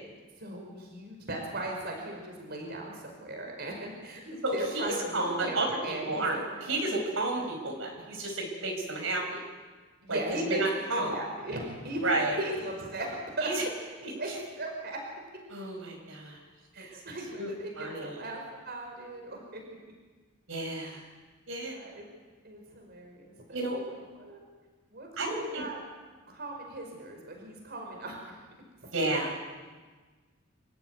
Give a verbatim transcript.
It's so huge. That's why it's like he'll just lay down somewhere and So they're trying he's to calm, move but him, other and people he's aren't. He doesn't calm people then, he's just, like, makes them happy. Like, Yeah, 'cause he they're makes not people calm. happy. Even if Right. he's upset, He's he he makes them happy. Oh my gosh, that's too They get to funny. laugh about it or Yeah. Yeah. Right. It's hilarious. You So, know what we're I don't calming think our calming his nerves, but he's calming ours. Yeah.